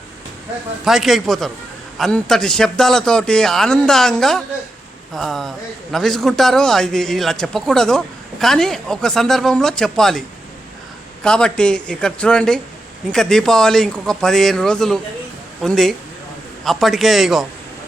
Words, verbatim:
పైకి ఎగిపోతారు. అంతటి శబ్దాలతోటి ఆనందంగా నవ్వించుకుంటారు. ఇది ఇలా చెప్పకూడదు, కానీ ఒక సందర్భంలో చెప్పాలి కాబట్టి ఇక్కడ చూడండి. ఇంకా దీపావళి ఇంకొక పదిహేను రోజులు ఉంది. అప్పటికే ఇగో